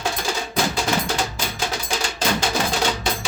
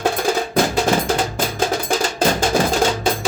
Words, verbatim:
(no speech)